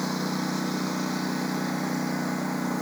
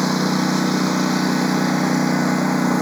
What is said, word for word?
(no speech)